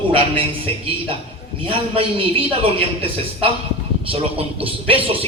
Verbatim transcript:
curarme enseguida. Mi alma y mi vida dolientes están, solo con tus besos y